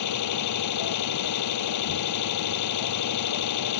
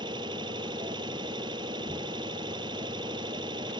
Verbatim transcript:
(no speech)